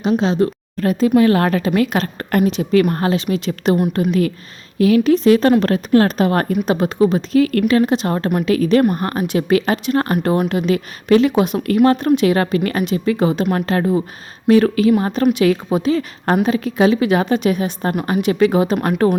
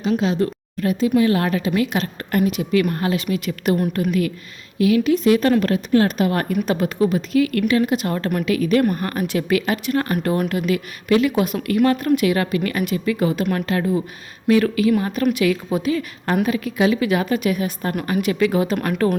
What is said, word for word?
కాదు, బ్రతిమలాడటమే కరెక్ట్ అని చెప్పి మహాలక్ష్మి చెప్తూ ఉంటుంది. ఏంటి సీతను బ్రతిమలాడతావా? ఇంత బతుకు బతికి ఇంటెనక చావటం అంటే ఇదే మహా అని చెప్పి అర్చన అంటూ ఉంటుంది. పెళ్లి కోసం ఈ మాత్రం చేయరా పిన్ని అని చెప్పి గౌతమ్ అంటాడు. మీరు ఈ మాత్రం చేయకపోతే అందరికీ కలిపి జాతర చేసేస్తాను అని చెప్పి గౌతమ్ అంటూ